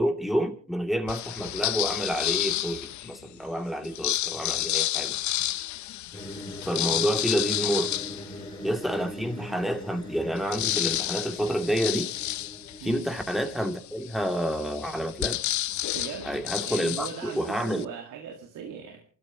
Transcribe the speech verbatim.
يوم يوم من غير ما افتح ماتلاب واعمل عليه بروجكت مثلا او اعمل عليه تاسك او اعمل عليه اي حاجه. فالموضوع فيه لذيذ موت يا اسطى. انا في امتحانات هم... يعني انا عندي في الامتحانات الفتره الجايه دي في امتحانات همتحنها على ماتلاب. بجد هدخل دي المكتب بقى وهعمل هتبقى حاجه اساسيه يعني.